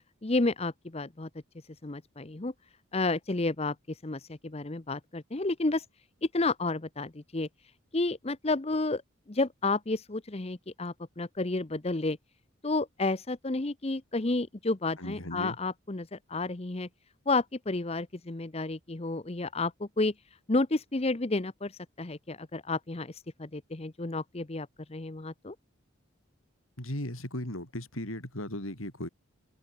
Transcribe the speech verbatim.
ये मैं आपकी बात बहुत अच्छे से समझ पाई हूँ। अ, चलिए अब आपकी समस्या के बारे में बात करते हैं, लेकिन बस इतना और बता दीजिए कि मतलब जब आप ये सोच रहे हैं कि आप अपना करियर बदल लें, तो ऐसा तो नहीं कि कहीं जो हाँ जी, बाधाएँ हाँ आ जी। आपको नज़र आ रही हैं, वो आपके परिवार की ज़िम्मेदारी की हो या आपको कोई नोटिस पीरियड भी देना पड़ सकता है क्या, अगर आप यहाँ इस्तीफ़ा देते हैं, जो नौकरी अभी आप कर रहे हैं वहाँ तो? जी, ऐसे कोई नोटिस पीरियड का तो देखिए कोई